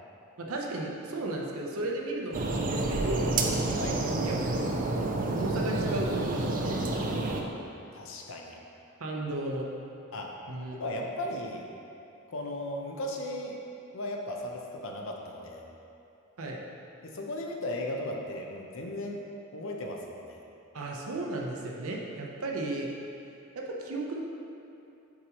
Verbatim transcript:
まあ、確かにそうなんですけど、それで見るのもいいんですけど、いや、大阪に違うところなんですね。確かに。感動の。あ、うん。まあ、やっぱり、この昔はやっぱ差別とかなかったんで、はい。で、そこで見た映画とかってもう全然覚えてますもんね。あ、そうなんですよね。やっぱり、やっぱ記憶